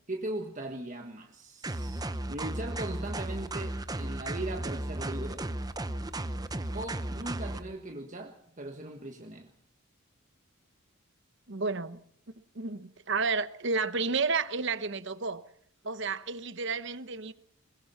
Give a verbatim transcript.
¿Qué te gustaría más? ¿Luchar constantemente en la vida por ser libre? ¿O nunca tener que luchar, pero ser un prisionero? Bueno, a ver, la primera es la que me tocó. O sea, es literalmente mi